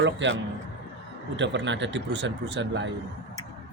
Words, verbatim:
yang udah pernah ada di perusahaan-perusahaan lain.